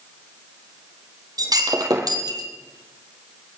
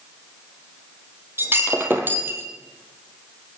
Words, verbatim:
(no speech)